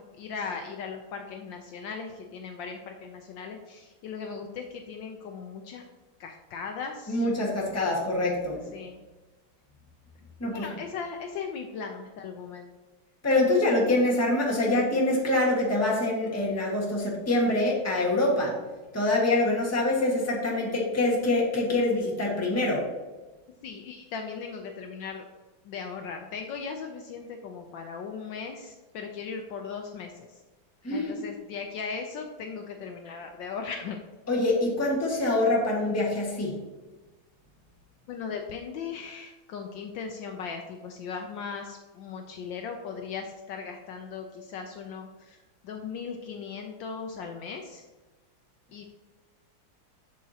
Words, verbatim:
ir a, ir a los parques nacionales, que tienen varios parques nacionales, y lo que me gusta es que tienen como muchas cascadas. Muchas cascadas, correcto. Sí. No, bueno, pues, esa, ese es mi plan hasta el momento. Pero entonces ya lo tienes armado, o sea, ya tienes claro que te vas en, en agosto o septiembre a Europa. Todavía lo que no sabes es exactamente qué, es, qué, qué quieres visitar primero. Sí, y también tengo que terminar de ahorrar. Tengo ya suficiente como para un mes, pero quiero ir por dos meses. Entonces, de aquí a eso, tengo que terminar de ahorrar. Oye, ¿y cuánto se ahorra para un viaje así? Bueno, depende con qué intención vayas. Tipo, si vas más mochilero, podrías estar gastando quizás unos dos mil quinientos al mes. Y